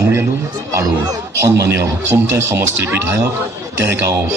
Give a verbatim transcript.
আৰু সন্মানীয় খোমটাই সমষ্টিৰ বিধায়ক ডেৰগাঁও